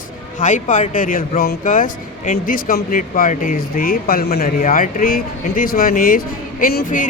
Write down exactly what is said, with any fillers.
hype arterial bronchus, and this complete part is the pulmonary artery, and this one is inferior